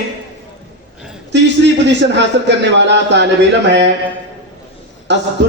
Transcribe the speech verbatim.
तीसरी पोजीशन हासिल करने वाला तालिब इल्म है